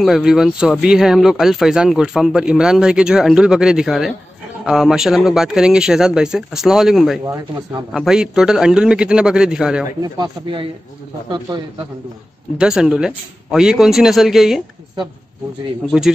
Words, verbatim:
Everyone, सो अभी है हम लोग अल फैज़ान गोट फार्म पर। इमरान भाई के जो है अंडुल बकरे दिखा रहे हैं। माशाल्लाह हम लोग बात करेंगे शहजाद भाई से। अस्सलाम वालेकुम भाई। वालेकुम अस्सलाम। भाई टोटल अंडुल में कितने बकरे दिखा रहे हो? दस अंडुल है। और ये कौन सी नस्ल के? ये सब गुजरी।